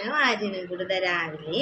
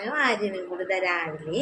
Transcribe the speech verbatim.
ആര്യനും കൂടെ രാവിലെ